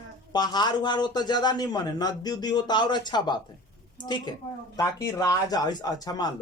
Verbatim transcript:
पहाड़ उहाड़ हो तो ज्यादा नहीं मने, नदी उदी हो तो और अच्छा बात है, ठीक है, ताकि राजा अच्छा मान लो